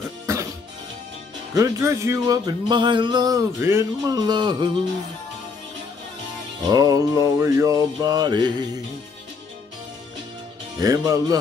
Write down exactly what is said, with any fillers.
Gonna dress you up in my love, in my love. All over your body, in my love.